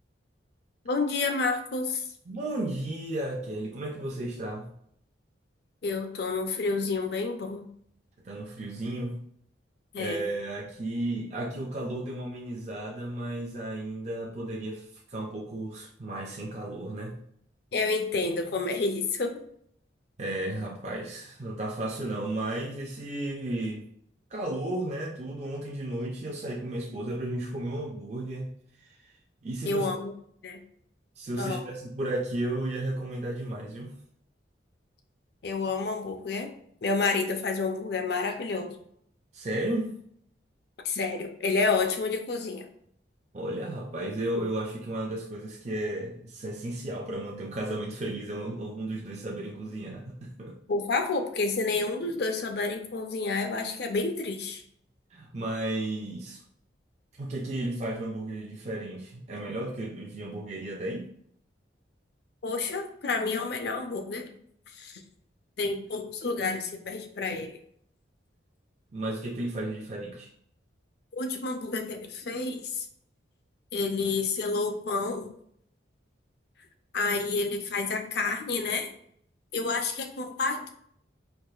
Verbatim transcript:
Bom dia, Marcos. Bom dia, Kelly. Como é que você está? Eu tô num friozinho bem bom. Você tá no friozinho? É, É, aqui, aqui o calor deu uma amenizada, mas ainda poderia ficar um pouco mais sem calor, né? eu entendo como é isso. É, rapaz, não tá fácil não, mas esse calor, né, tudo, ontem de noite eu saí com minha esposa pra gente comer um hambúrguer. E se Eu você, amo, né? se você Amo. estivesse por aqui, eu ia recomendar demais, viu? Eu amo hambúrguer. Meu marido faz um hambúrguer maravilhoso. Sério? Sério, ele é ótimo de cozinha. Olha, rapaz, eu, eu acho que uma das coisas que é, isso é essencial para manter um casamento feliz é um, um dos dois saberem cozinhar. Por favor, porque se nenhum dos dois souberem cozinhar, eu acho que é bem triste. Mas o que que ele faz no hambúrguer diferente? É melhor do que o de hamburgueria daí? Poxa, pra mim é o melhor hambúrguer. Tem poucos lugares que pede pra ele. Mas o que que ele faz de diferente? O último hambúrguer que ele fez, ele selou o pão. Aí ele faz a carne, né? Eu acho que é com pato.